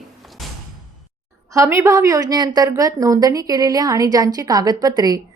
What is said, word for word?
हमीभाव योजनेअंतर्गत नोंदणी केलेल्या आणि ज्यांची कागदपत्रे